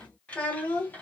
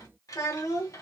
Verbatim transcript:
Mommy.